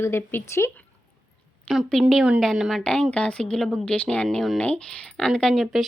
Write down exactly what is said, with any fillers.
తెప్పించి పిండి ఉండే అన్నమాట. ఇంకా స్విగ్గీలో బుక్ చేసినవి అన్నీ ఉన్నాయి. అందుకని చెప్పేసి